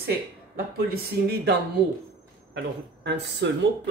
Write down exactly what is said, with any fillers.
C'est la polysémie d'un mot. Alors, un seul mot peut